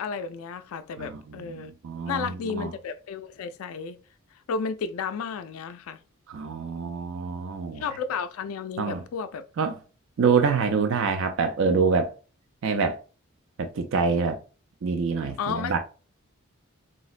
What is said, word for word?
อะไรแบบเนี้ยค่ะ แต่แบบ เอ่อ น่ารักดี มันจะแบบฟีลใส ๆ โรแมนติก drama อย่างเงี้ยค่ะ อ๋อ ชอบหรือเปล่าคะแนวนี้? ต้อง แบบพวกแบบ ก็ดูได้ ๆ ครับ แบบ เออ ดูแบบ ให้แบบ แบบจิตใจแบบดี ๆ หน่อย อ๋อ มัน ศิลปะ